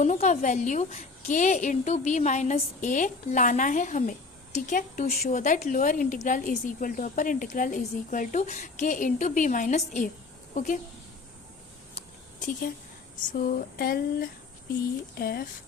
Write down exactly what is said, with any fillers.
दोनों का value k into B minus ए लाना है हमें, ठीक है। To show that lower integral is equal to upper integral is equal to k into B minus A, okay, ठीक है। So L P F